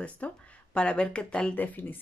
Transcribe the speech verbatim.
esto para ver qué tal definición.